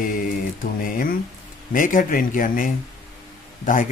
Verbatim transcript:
තුනේ එම් මේක හැට රේන් කියන්නේ දහයක